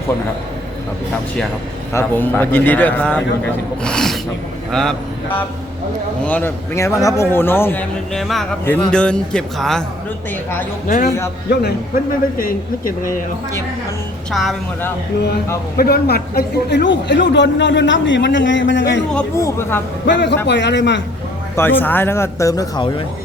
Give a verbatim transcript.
คนนะครับครับตามเชียร์ครับครับผมยินดีด้วยครับครับครับอ๋อเป็นไงบ้างครับโอ้โหน้องเหนื่อยมากครับเห็นเดินเจ็บขาเดินเตะขายกสี่ครับยกไหนไม่ไม่ไม่เจ็บไม่เจ็บยังไงเจ็บมันชาไปหมดแล้วไปโดนหมัดไอ้ไอ้ลูกไอ้ลูกโดนโดนน้ำนี่มันยังไงมันยังไงลูกเขาปูบเลยครับไม่ไม่เขาปล่อยอะไรมาต่อยซ้ายแล้วก็เติมด้วยเข่าใช่ไหม